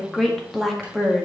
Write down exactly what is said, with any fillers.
A great black bird